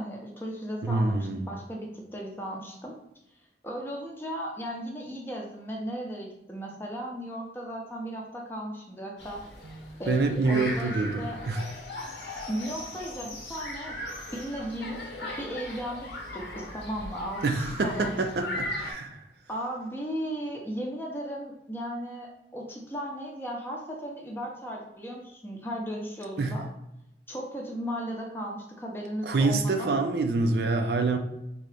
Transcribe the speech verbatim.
Hani turist vizesi almamıştım. Hmm. Başka bir tipte vize almıştım. Öyle olunca yani yine iyi gezdim. Ben nerelere gittim mesela? New York'ta zaten bir hafta kalmışımdır. Hatta Ben hep e, New orada York'u diyordum. işte New York'tayız bir tane villacıymış bir Airbnb tuttuk biz, tamam mı? Altı kişi falanız. Abi yemin ederim yani o tipler neydi ya? Her seferinde Uber çağırdık biliyor musun? Her dönüş yolunda. Çok kötü bir mahallede kalmıştık haberimiz Queens'te olmadan. falan mıydınız veya hala?